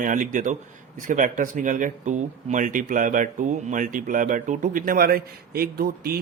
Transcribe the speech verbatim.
यहाँ लिख देता हूँ, इसके फैक्टर्स निकल गए to multiply by two multiply by two, to कितने बार है, एक दो तीन